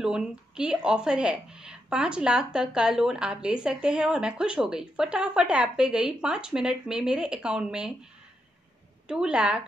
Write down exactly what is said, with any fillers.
Loan की offer है, पाँच लाख तक का लोन आप ले सकते हैं। और मैं खुश हो गई, फटाफट ऐप पे गई, पाँच मिनट में मेरे अकाउंट में टू लाख